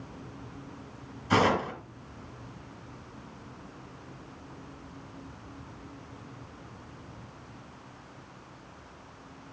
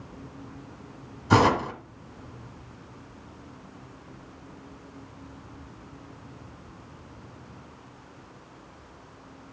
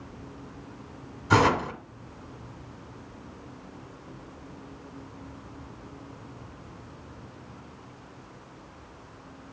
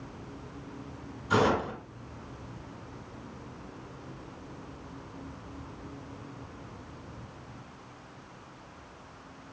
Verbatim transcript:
(no speech)